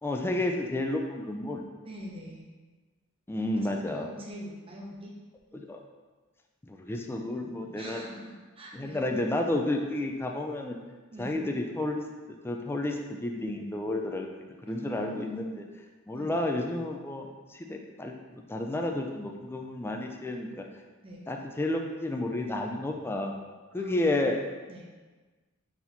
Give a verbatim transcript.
어 세계에서 제일 높은 건물? 음 맞아. 그죠. 모르겠어. 그걸 뭐 내가 헷갈리는데 나도 거기 가 보면은 자기들이 톨리스트 더 톨리스트 빌딩 인 더 월드라 그러니까 그런 줄 알고 있는데 몰라. 요즘은 뭐 시대 빨 뭐 다른 나라들도 높은 건물 많이 지으니까 하여튼 제일 높은지는 모르겠는데 아주 높아. 거기에